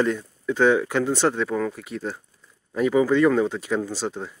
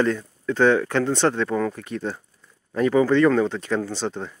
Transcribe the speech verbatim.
Это конденсаторы, по-моему, какие-то. Они, по-моему, приемные вот эти конденсаторы.